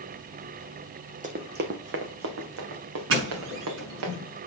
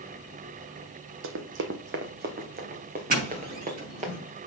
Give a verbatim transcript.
(no speech)